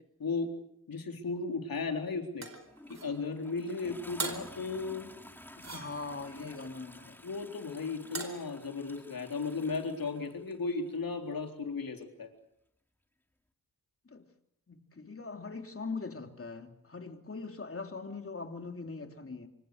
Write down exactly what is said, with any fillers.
वो जैसे सुर उठाया ना है उसने कि अगर मिले खुदा तो, हाँ ये गाना। वो तो भाई इतना जबरदस्त गाया था, मतलब मैं तो चौंक गया था कि कोई इतना बड़ा सुर भी ले सकता है। तो किसी का हर एक सॉन्ग मुझे अच्छा लगता है। हर एक कोई उस- ऐसा सॉन्ग नहीं जो आप बोलोगे नहीं अच्छा नहीं है।